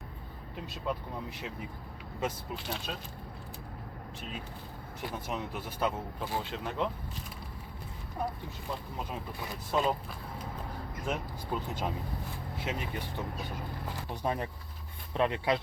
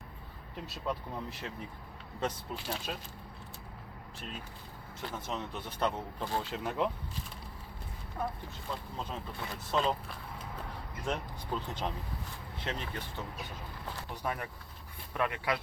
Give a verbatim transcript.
W tym przypadku mamy siewnik bez spróchniaczy, czyli przeznaczony do zestawu uprawowo-siewnego, a w tym przypadku możemy pracować solo ze spróchniaczami. Siewnik jest w to wyposażony. W Poznaniach w prawie każdym